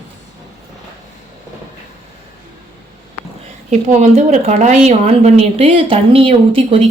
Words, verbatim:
இப்போ வந்து ஒரு கடாயை ஆன் பண்ணிட்டு தண்ணியை ஊற்றி கொதி